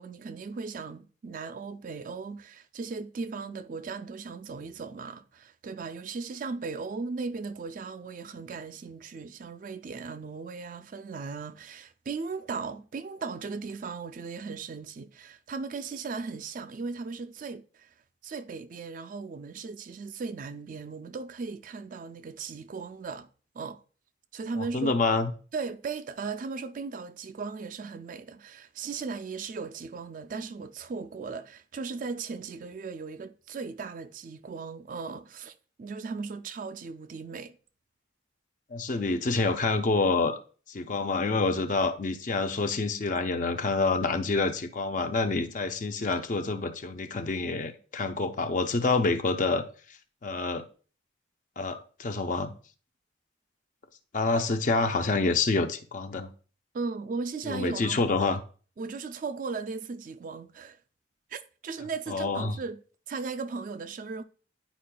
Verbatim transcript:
你肯定会想南欧、北欧这些地方的国家，你都想走一走嘛，对吧？尤其是像北欧那边的国家，我也很感兴趣，像瑞典啊、挪威啊、芬兰啊、冰岛。冰岛这个地方，我觉得也很神奇，他们跟新西兰很像，因为他们是最最北边，然后我们是其实最南边，我们都可以看到那个极光的，哦。所以他哦，真的们说，吗？对，北呃，他们说冰岛的极光也是很美的，新西兰也是有极光的，但是我错过了，就是在前几个月有一个最大的极光，嗯，就是他们说超级无敌美。但是你之前有看过极光吗？因为我知道你既然说新西兰也能看到南极的极光嘛，那你在新西兰住了这么久，你肯定也看过吧？我知道美国的，呃呃，叫什么阿拉斯加好像也是有极光的，嗯，我们新西兰有啊，我没记错的我话。我就是错过了那次极光，就是那次正好哦，是参加一个朋友的生日